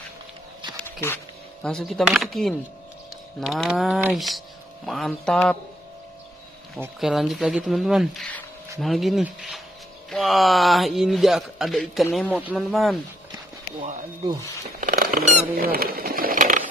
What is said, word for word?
Oke, langsung kita masukin. Nice, mantap. Oke, lanjut lagi teman-teman. Mana lagi nih? Wah, ini dia ada ikan Nemo teman-teman. Waduh, mari lah.